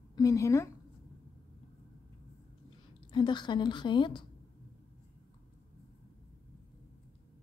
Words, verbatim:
من هنا هدخل الخيط